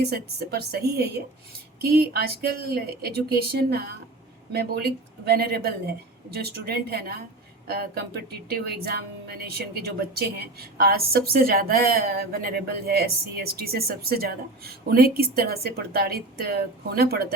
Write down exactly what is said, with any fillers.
सच पर सही है ये कि आजकल एजुकेशन ना मेटाबॉलिक वेनरेबल है। जो स्टूडेंट है ना कॉम्पिटिटिव एग्जामिनेशन के जो बच्चे हैं आज सबसे ज़्यादा वेनरेबल है, एस सी एस टी से सबसे ज़्यादा उन्हें किस तरह से प्रताड़ित होना पड़ता है।